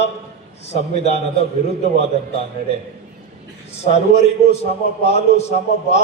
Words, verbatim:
ಸಂವಿಧಾನದ ವಿರುದ್ಧವಾದಂತಹ ನಡೆ. ಸರ್ವರಿಗೂ ಸಮಪಾಲು ಸಮಭಾವ